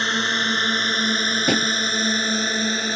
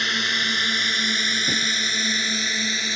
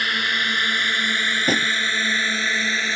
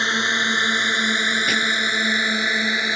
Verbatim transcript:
(no speech)